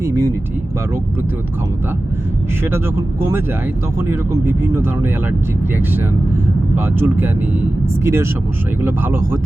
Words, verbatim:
immunity বা রোগ প্রতিরোধ ক্ষমতা সেটা যখন কমে যায় তখন এরকম বিভিন্ন ধরনের অ্যালার্জিক রিয়াকশান বা চুলকানি, স্কিনের সমস্যা এগুলো ভালো হতে